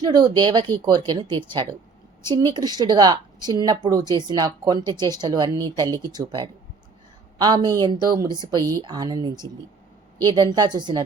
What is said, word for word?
కృష్ణుడు దేవకి కోరికను తీర్చాడు. చిన్ని కృష్ణుడుగా చిన్నప్పుడు చేసిన కొంటె చేష్టలు అన్నీ తల్లికి చూపాడు. ఆమె ఎంతో మురిసిపోయి ఆనందించింది. ఇదంతా చూసిన